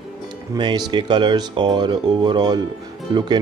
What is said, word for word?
मैं इसके कलर्स और ओवरऑल लुक